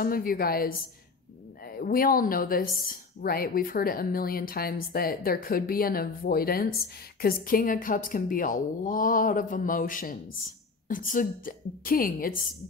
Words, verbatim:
Some of you guys, we all know this, right? We've heard it a million times that there could be an avoidance, because King of Cups can be a lot of emotions. It's a king. It's